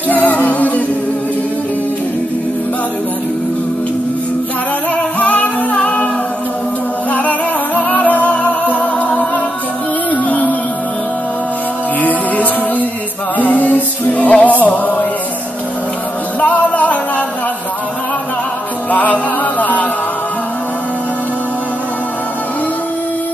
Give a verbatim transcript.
Oh, yeah. La la la la la la la la la.